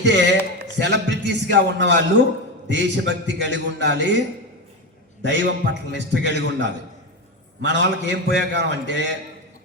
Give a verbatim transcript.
అయితే సెలబ్రిటీస్ గా ఉన్న వాళ్ళు దేశభక్తి కలిగి ఉండాలి, దైవం పట్ల నిష్ట కలిగి ఉండాలి. మన వాళ్ళకి ఏం పోయాకాలం అంటే